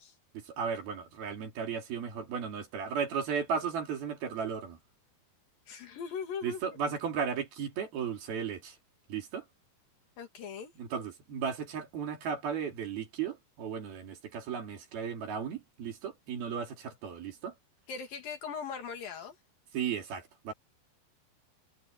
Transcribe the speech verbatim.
Listo. A ver, bueno, realmente habría sido mejor. Bueno, no, espera. Retrocede pasos antes de meterlo al horno. ¿Listo? Vas a comprar arequipe o dulce de leche. ¿Listo? Ok. Entonces, vas a echar una capa de, de líquido, o bueno, de, en este caso la mezcla de brownie, ¿listo? Y no lo vas a echar todo, ¿listo? ¿Quieres que quede como marmoleado? Sí, exacto. Va-